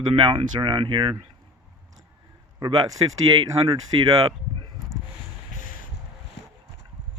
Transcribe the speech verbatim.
the mountains around here. We're about fifty-eight hundred feet up.